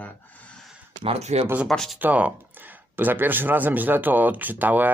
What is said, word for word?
martwię, bo zobaczcie to. Za pierwszym razem źle to odczytałem.